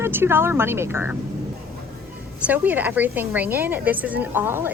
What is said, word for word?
A two dollar moneymaker. So we have everything ringing. This is an all